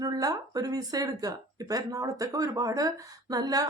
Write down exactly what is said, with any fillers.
ുള്ള ഒരു വിസ എടുക്കുക. ഇപ്പം എറണാകുളത്തൊക്കെ ഒരുപാട് നല്ല